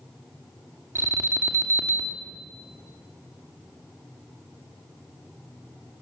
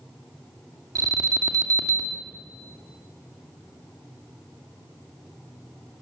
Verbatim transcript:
(no speech)